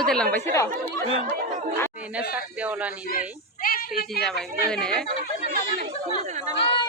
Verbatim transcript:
होदेरलांबायसो र' बेनो साख्रियावलानि नै रेडि जाबाय बोनो